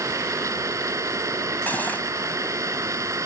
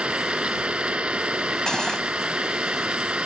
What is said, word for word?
(no speech)